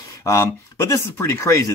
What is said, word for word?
Um, but this is pretty crazy.